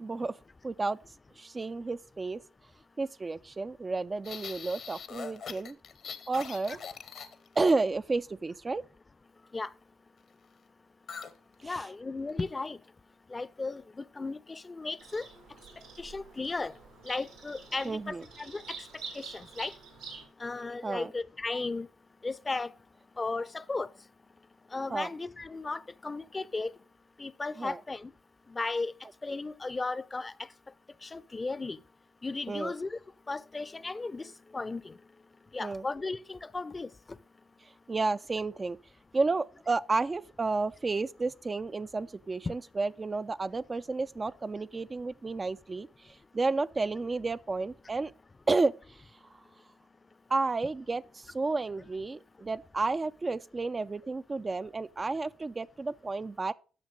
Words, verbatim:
bo- without seeing his face, his reaction, rather than, you know, talking with him or her face to face, right? Yeah, yeah, you're really right. Like uh, good communication makes uh, expectation clear. Like uh, every Mm-hmm. person has good expectations, like uh, like Huh. uh, time, respect, or supports. Uh, Huh. when these are not communicated, people Huh. happen by explaining uh, your co- expectation clearly. You Hmm. reduce frustration and disappointing. Yeah, Hmm. what do you think about this? Yeah, same thing. You know, uh, I have uh, faced this thing in some situations where, you know, the other person is not communicating with me nicely. They are not telling me their point, and I get so angry that I have to explain everything to them and I have to get to the point back